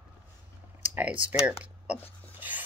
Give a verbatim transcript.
All right, Spirit.